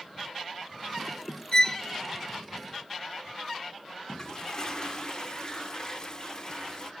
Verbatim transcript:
(no speech)